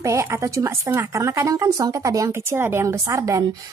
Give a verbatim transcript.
sampai atau cuma setengah, karena kadang kan songket ada yang kecil ada yang besar dan